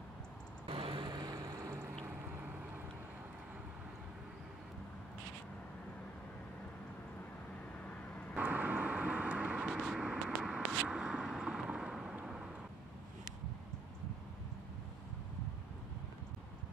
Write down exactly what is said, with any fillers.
(no speech)